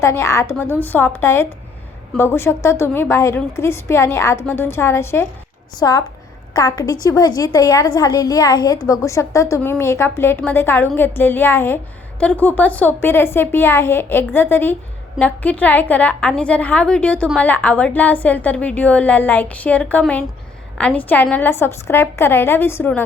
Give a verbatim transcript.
आणि आतमधून सॉफ्ट आहेत. बघू शकता तुम्ही, बाहेरून क्रिस्पी आणि आतमधून छान असे सॉफ्ट. काकडीची भजी तयार झालेली आहेत. बघू शकता तुम्ही, मी एका प्लेटमध्ये काढून घेतलेली आहे. तर खूपच सोपी रेसिपी आहे. एकदा तरी नक्की ट्राय करा. आणि जर हा व्हिडिओ तुम्हाला आवडला असेल तर व्हिडिओला लाईक, शेअर, कमेंट आणि चॅनलला सबस्क्राईब करायला विसरू नका.